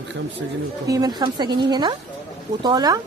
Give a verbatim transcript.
خمسة جنيه. في من خمسة جنيه هنا وطالع